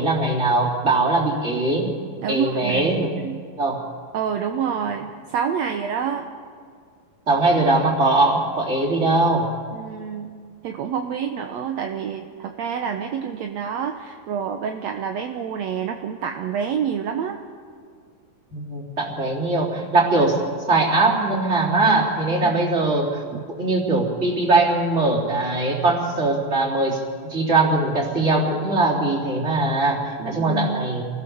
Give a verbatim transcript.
là ngày nào báo là bị ế, Em ế hứa vé mẹ. không? Ừ đúng rồi, sáu ngày rồi đó. Sáu ngày rồi đó mà có có ế gì đâu. Ừm, thì cũng không biết nữa, tại vì thật ra là mấy cái chương trình đó, rồi bên cạnh là vé mua nè, nó cũng tặng vé nhiều lắm á. Ừ, tặng vé nhiều là kiểu xài app ngân hàng á, thế nên là bây giờ cũng như kiểu pê pê Bank mở cái concert và mời G-Dragon Castillo cũng là vì thế mà. Nói chung là dạo Ừm. này